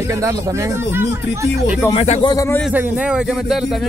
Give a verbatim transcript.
Hay que andarlo también. Los nutritivos. Y como esa cosa no dice guineo, hay que meterle también.